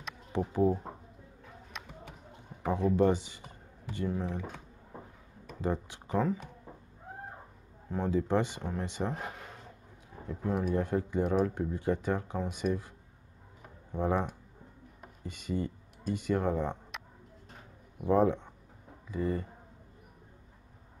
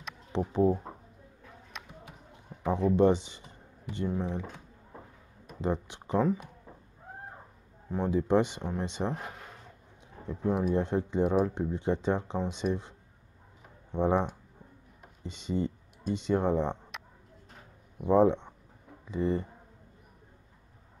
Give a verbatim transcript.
popo arobase gmail point com. Mot de passe, on met ça. Et puis on lui affecte les rôles publicataires quand on save. Voilà. Ici, il sera là. Voilà. Les